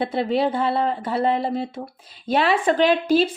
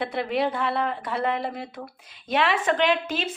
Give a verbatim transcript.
एकत्र वेळ घाला घालायला मिळतो. या सगळ्या टिप्स